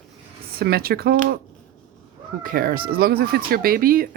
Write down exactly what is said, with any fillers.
Symmetrical, who cares? As long as it fits your baby